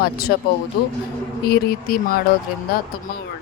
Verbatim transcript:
ಹಚ್ಚಬಹುದು. ಈ ರೀತಿ ಮಾಡೋದ್ರಿಂದ ತುಂಬ ಒಳ್ಳೆಯದು.